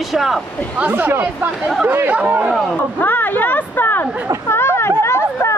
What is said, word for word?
Nisha! Nisha! Ha, jastan! Ha, jastan!